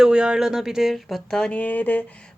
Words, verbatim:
uyarlanabilir, battaniyeye de